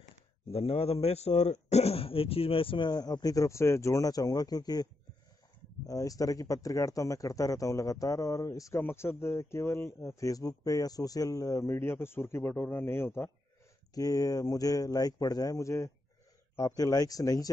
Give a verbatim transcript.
धन्यवाद उमेश। और एक चीज़ मैं इसमें अपनी तरफ से जोड़ना चाहूँगा, क्योंकि इस तरह की पत्रकारिता मैं करता रहता हूँ लगातार, और इसका मकसद केवल फेसबुक पे या सोशल मीडिया पे सुर्खी बटोरना नहीं होता कि मुझे लाइक पड़ जाए। मुझे आपके लाइक्स नहीं चाहिए।